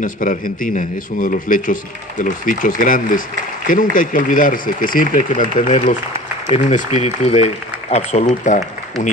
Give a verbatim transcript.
Para Argentina es uno de los lechos, de los dichos grandes, que nunca hay que olvidarse, que siempre hay que mantenerlos en un espíritu de absoluta unidad.